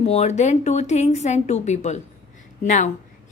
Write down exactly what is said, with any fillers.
more than two things and two people. Now,